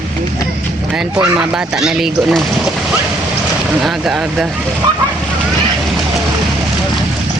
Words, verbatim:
Ayan po yung mga bata, naligo na. Ang aga-aga.